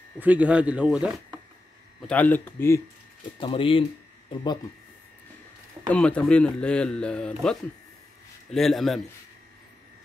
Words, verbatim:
وفي جهاز اللي هو ده متعلق بالتمرين البطن، اما تمرين اللي هي البطن اللي هي الامامي.